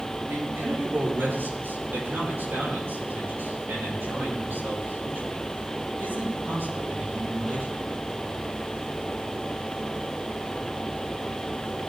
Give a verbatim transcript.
And people reticence, they come expounding some things and enjoying themselves. It isn't possible in human nature.